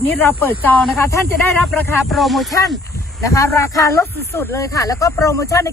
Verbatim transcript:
นี่เราเปิดจองนะคะท่านจะได้รับราคาโปรโมชั่นนะคะราคาลดสุดๆเลยค่ะแล้วก็โปรโมชั่น